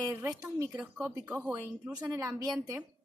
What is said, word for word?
restos microscópicos o incluso en el ambiente